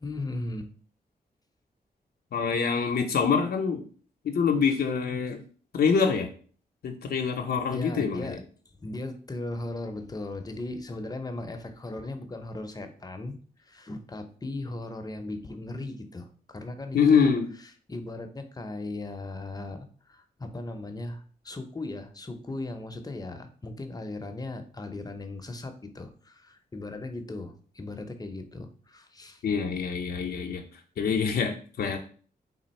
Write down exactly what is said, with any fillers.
Hmm. Kalau yang Midsommar kan itu lebih ke thriller ya, thriller horor Ya, gitu ya bang dia ya. dia thriller horor betul. Jadi sebenarnya memang efek horornya bukan horor setan, tapi horor yang bikin ngeri gitu. Karena kan itu Hmm. ibaratnya kayak apa namanya suku ya, suku yang maksudnya ya mungkin alirannya aliran yang sesat gitu. Ibaratnya gitu, ibaratnya kayak gitu. Iya iya iya iya iya. Jadi ya